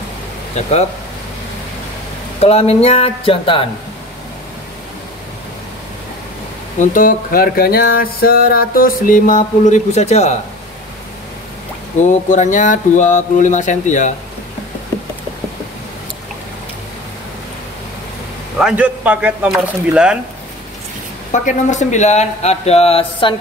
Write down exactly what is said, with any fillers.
Cakep. Kelaminnya jantan. Untuk harganya seratus lima puluh ribu saja. Ukurannya dua puluh lima sentimeter ya. Lanjut paket nomor sembilan. Paket nomor sembilan ada Sun